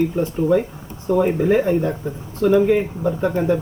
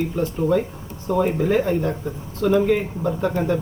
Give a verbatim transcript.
Plus two Y. So Y ಬೆಲೆ ಐದು ಆಗ್ತದೆ. ಸೊ ನಮಗೆ ಬರ್ತಕ್ಕಂಥ